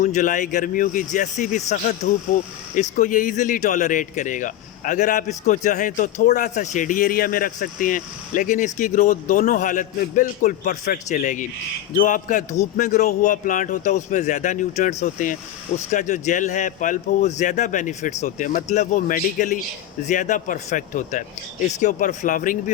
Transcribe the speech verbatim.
जून जुलाई गर्मियों की जैसी भी सख्त धूप हो इसको ये इजीली टॉलरेट करेगा। अगर आप इसको चाहें तो थोड़ा सा शेडी एरिया में रख सकते हैं, लेकिन इसकी ग्रोथ दोनों हालत में बिल्कुल परफेक्ट चलेगी। जो आपका धूप में ग्रो हुआ प्लांट होता है उसमें ज़्यादा न्यूट्रिएंट्स होते हैं, उसका जो जेल है पल्प हो वो ज़्यादा बेनिफिट्स होते हैं, मतलब वो मेडिकली ज़्यादा परफेक्ट होता है। इसके ऊपर फ्लावरिंग भी